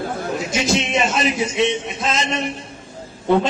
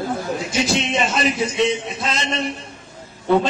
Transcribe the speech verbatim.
rikici ya hargitse tsakanin